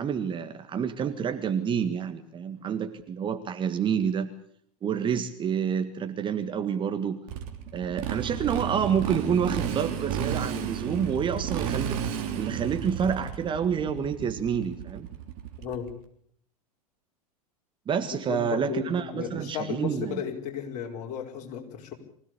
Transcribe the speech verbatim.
عامل عامل كام تراك جامدين يعني فاهم، عندك اللي هو بتاع يا زميلي ده، والرزق آه، التراك ده جامد قوي برضو. آه، انا شايف ان هو اه ممكن يكون واخد ضجه زياده عن اللزوم، وهي اصلا اللي خلت اللي خلته يفرقع كده قوي هي اغنيه يا زميلي فاهم. اه بس هو فلكن برضو انا مثلا الشعب المصري شاهين. بدأ يتجه لموضوع الحزن أكتر شوية.